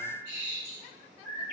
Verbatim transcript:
(no speech)